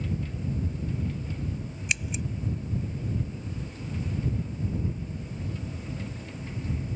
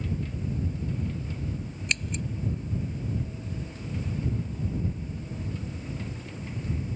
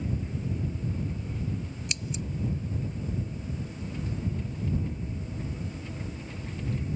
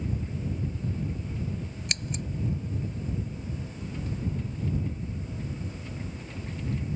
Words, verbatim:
(no speech)